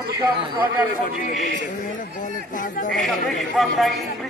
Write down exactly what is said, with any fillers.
বলের পাঁচ